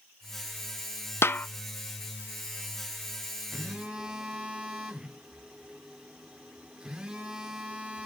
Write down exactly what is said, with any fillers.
(no speech)